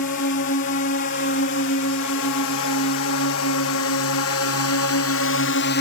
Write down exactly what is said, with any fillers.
(no speech)